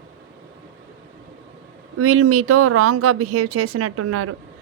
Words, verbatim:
వీళ్ళు మీతో రాంగ్గా బిహేవ్ చేసినట్టున్నారు.